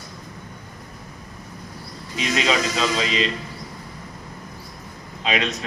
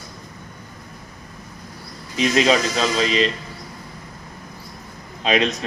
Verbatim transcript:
ఈజీగా డిజాల్వ్ అయ్యే ఐడల్స్ని